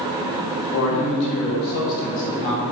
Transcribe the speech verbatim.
for new tier substance to come.